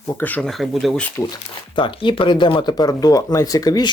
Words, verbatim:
Поки що нехай буде ось тут. Так, і перейдемо тепер до найцікавішого.